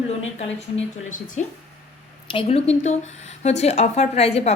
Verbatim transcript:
লোনের কালেকশন নিয়ে চলে এসেছি। এগুলো কিন্তু হচ্ছে অফার প্রাইজে